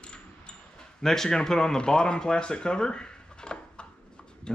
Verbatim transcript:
Next, you're going to put on the bottom plastic cover.